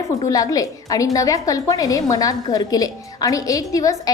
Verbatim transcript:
फुटू लागले आणि नव्या कल्पनेने मनात घर केले आणि एक दिवस